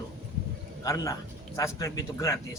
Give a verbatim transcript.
Karena subscribe itu gratis.